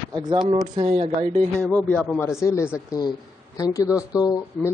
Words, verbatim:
Exam notes हैं या गाइडें हैं वो भी आप हमारे से ले सकते हैं। थैंक यू दोस्तों। मिल